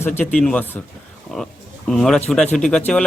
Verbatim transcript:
হচ্ছে তিন বছর ওরা ছুটাছুটি করছে বলে